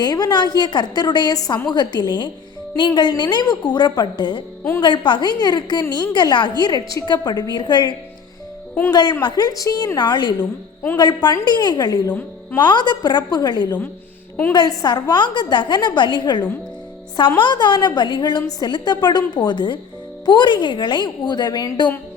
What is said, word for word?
தேவனாகிய கர்த்தருடைய சமூகத்திலே நீங்கள் நினைவு கூறப்பட்டு உங்கள் பகைஞருக்கு நீங்களாகி ரட்சிக்கப்படுவீர்கள். உங்கள் மகிழ்ச்சியின் நாளிலும் உங்கள் பண்டிகைகளிலும் மாத பிறப்புகளிலும் உங்கள் சர்வாங்க தகன பலிகளும் சமாதான பலிகளும் செலுத்தப்படும் போது பூரிகைகளை ஊத வேண்டும்.